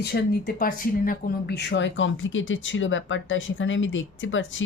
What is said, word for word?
decision নিতে পারছিলেন না, কোনো বিষয় কমপ্লিকেটেড ছিল ব্যাপারটা, সেখানে আমি দেখতে পাচ্ছি